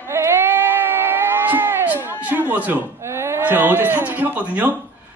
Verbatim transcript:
춤, 춤 뭐죠? 제가 어제 살짝 해봤거든요?